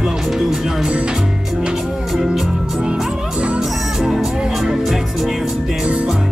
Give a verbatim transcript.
Flowing through Germany. Up a Amsterdam spot.